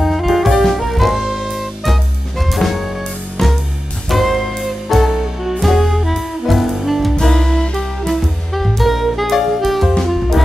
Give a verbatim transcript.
(no speech)